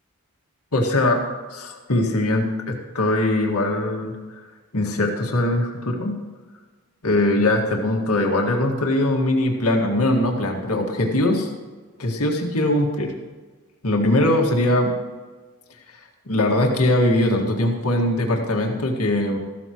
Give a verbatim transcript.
O sea, sí, si bien estoy igual incierto sobre mi futuro, eh, ya a este punto igual he construido un mini plan, al menos no plan, pero objetivos que sí o sí quiero cumplir. Lo primero sería, la verdad es que he vivido tanto tiempo en departamento que